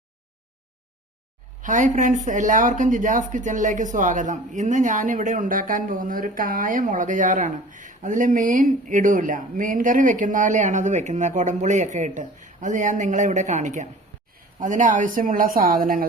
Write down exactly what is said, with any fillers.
Hi friends, എല്ലാവർക്കും ജിജാസ് കിച്ചണിലേക്ക് സ്വാഗതം. ഇന്ന് ഞാനിവിടെ ഉണ്ടാക്കാൻ പോകുന്ന ഒരു കായ മുളക് ചാറാണ്. അതിൽ മീൻ ഇടൂല, മീൻ കറി വെക്കുന്ന പോലെയാണ് അത് വെക്കുന്നത്, കുടംപുളിയൊക്കെ ഇട്ട്. അത് ഞാൻ നിങ്ങളെ ഇവിടെ കാണിക്കാം. അതിനാവശ്യമുള്ള സാധനങ്ങൾ: